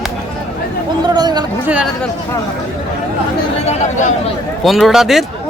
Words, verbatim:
পনেরোটা দিন ঘুষে পনেরোটা দিন